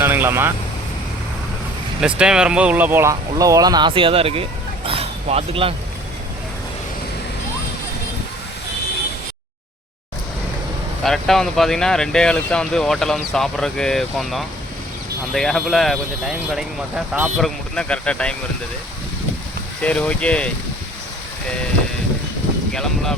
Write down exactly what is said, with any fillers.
தானுங்களாம்மா. Next time வரும்போது உள்ளே போகலாம். உள்ளே போகலான்னு ஆசையாக தான் இருக்குது, பார்த்துக்கலாம். கரெக்டாக வந்து பார்த்திங்கன்னா ரெண்டே ஆளுக்கு தான் வந்து ஹோட்டலில் வந்து சாப்பிட்றதுக்கு உட்காந்தோம். அந்த கேப்பில் கொஞ்சம் டைம் கிடைக்க மாட்டேன், சாப்பிட்றதுக்கு மட்டும்தான் கரெக்டாக டைம் இருந்தது. சரி ஓகே கிளம்பலாம்.